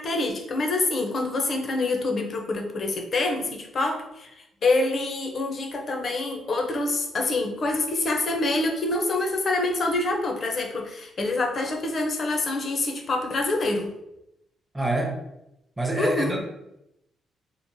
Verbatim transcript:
característica. Mas assim, quando você entra no YouTube e procura por esse termo, City Pop, ele indica também outros, assim, coisas que se assemelham, que não são necessariamente só do Japão. Por exemplo, eles até já fizeram seleção de City Pop brasileiro. Ah, é? Mas é, é Uhum.